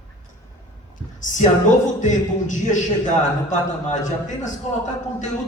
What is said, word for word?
Se a Novo Tempo um dia chegar no patamar de apenas colocar conteúdo